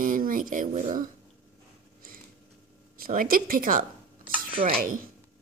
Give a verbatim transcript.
And make a wither. So I did pick up Stray.